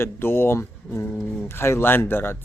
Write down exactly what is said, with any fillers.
до Хайлендера.